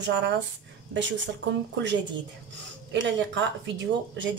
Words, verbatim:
الجرس باش يوصلكم كل جديد. الى اللقاء فيديو جديد.